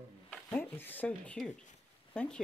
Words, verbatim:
That is so cute. Thank you.